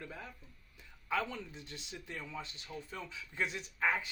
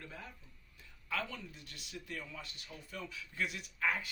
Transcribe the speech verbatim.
the bathroom. I wanted to just sit there and watch this whole film because it's actually